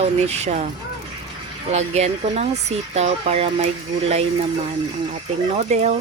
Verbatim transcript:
ni siya. Lagyan ko ng sitaw para may gulay naman ang ating noodles.